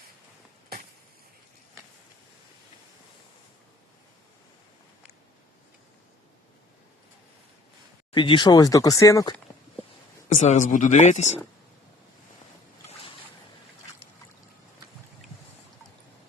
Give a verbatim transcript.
Підійшов ось до косинок. Зараз буду дивитись.